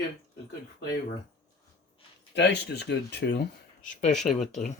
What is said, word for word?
give a good flavor. Diced is good too, especially with the